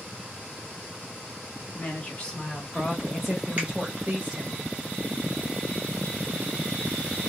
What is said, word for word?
The manager smiled broadly, as if the report pleased him.